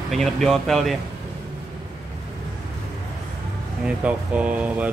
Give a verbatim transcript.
Udah nginep di hotel dia. Ini toko baru.